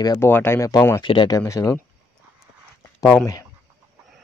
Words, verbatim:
ပဲပေါ်အတိုင်းပဲပေါင်းမှာဖြစ်တဲ့အတွက်မဆိုလို့ပေါင်းမယ်